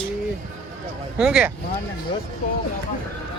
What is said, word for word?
શું કે